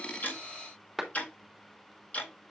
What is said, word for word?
(no speech)